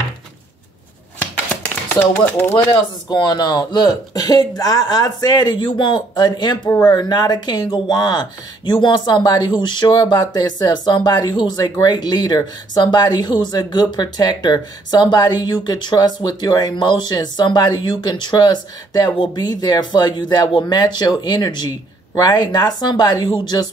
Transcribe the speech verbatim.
So what what else is going on? Look, I, I said it. You want an emperor, not a king of wands. You want somebody who's sure about themselves, somebody who's a great leader, somebody who's a good protector, somebody you could trust with your emotions, somebody you can trust that will be there for you, that will match your energy, right? Not somebody who just